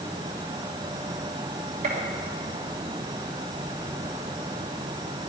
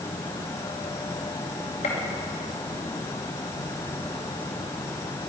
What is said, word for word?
(no speech)